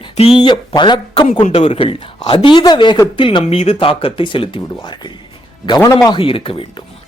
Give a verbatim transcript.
தீய பழக்கம் கொண்டவர்கள் அதீத வேகத்தில் நம் மீது தாக்கத்தை செலுத்தி விடுவார்கள். கவனமாக இருக்க வேண்டும்.